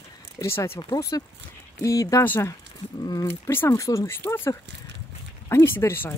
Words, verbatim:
решать вопросы. И даже при самых сложных ситуациях они всегда решаются.